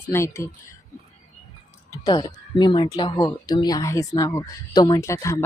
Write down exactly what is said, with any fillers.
नाही ते. तर मी म्हटलं हो तुम्ही आहेच ना हो. तो म्हटला थांबा